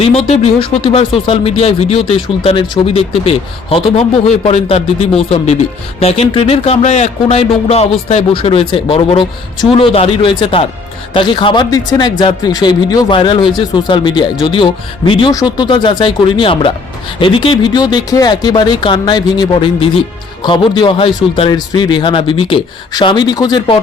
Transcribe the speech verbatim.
এই মধ্যে বৃহস্পতিবার সোশ্যাল মিডিয়ায় ভিডিওতে সুলতানের ছবি দেখতে পেয়ে হতভম্ব হয়ে পড়েন তার দিদি মৌসুম বিবি। দেখেন ট্রেনের কামরায় এক কোনায় নোংরা অবস্থায় বসে রয়েছে, বড় বড় চুল ও দাড়ি রয়েছে তার। তাকে খাবার দিচ্ছেন এক যাত্রী। সেই ভিডিও ভাইরাল হয়েছে সোশ্যাল মিডিয়ায়, যদিও ভিডিও সত্যতা যাচাই করিনি আমরা। এদিকে ভিডিও দেখে একেবারে কান্নায় ভেঙে পড়েন দিদি। খবর দেওয়া হয় সুলতানের স্ত্রী রেহানা বিবিকে। স্বামী নিখোঁজের পর